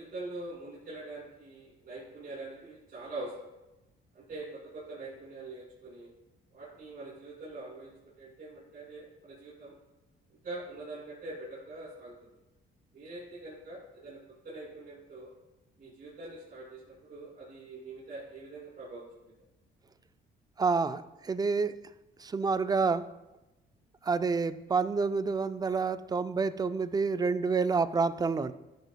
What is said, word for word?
యుద్ధంలో ముందుకెళ్ళడానికి నైపుణ్యాలు అనేవి చాలా అవసరం. అంటే కొత్త కొత్త నైపుణ్యాలు నేర్చుకొని వాటిని మన జీవితంలో అన్వయించుకుంటే మనకంటే మన జీవితం ఇంకా ఉన్నదానికంటే బెటర్గా సాగుతుంది. మీరైతే కనుక ఏదైనా కొత్త నైపుణ్యంతో మీ జీవితాన్ని స్టార్ట్ చేసినప్పుడు అది మీ మీద ఏ విధంగా ప్రభావం చూపిస్తుంది? ఇది సుమారుగా అది పంతొమ్మిది వందల తొంభై తొమ్మిది రెండు వేల ఆ ప్రాంతంలో